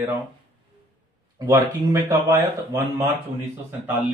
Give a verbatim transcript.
दे रहा हूं। वर्किंग में कब आया? तो वन मार्च उन्नीस सौ सैतालीस